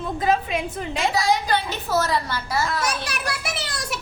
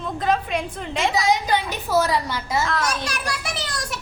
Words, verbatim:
ముగ్గురం ఫ్రెండ్స్ ఉండే twenty four అనమాట.